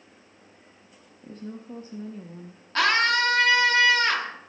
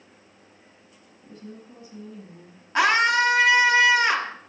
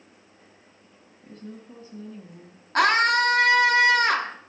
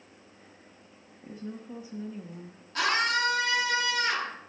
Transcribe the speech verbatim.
There's no calls from anyone. Ah!